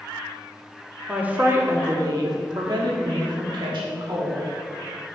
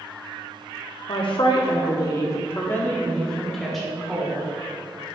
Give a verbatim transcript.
My fright, I believe, prevented me from catching cold.